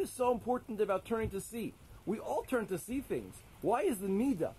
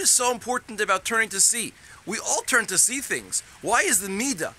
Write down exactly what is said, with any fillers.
is so important about turning to see? We all turn to see things. Why is the midah